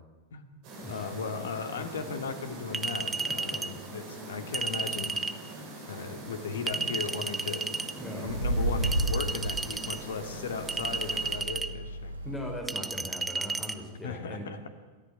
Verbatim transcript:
Uh, well, uh, I'm definitely not going to do that. It's, I can't imagine uh, with the heat up here wanting to, uh, number one, work in that heat, much less sit outside and without air conditioning. No, that's not going to happen. I, I'm just kidding. And